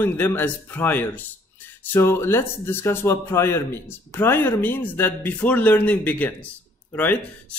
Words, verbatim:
them as priors. So let's discuss what prior means. Prior means that before learning begins, right?